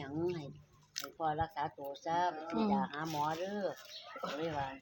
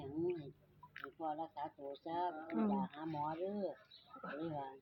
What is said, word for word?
ยังให้ให้พ่อรักษาตัวซะอย่าหาหมอเด้อเลยว่า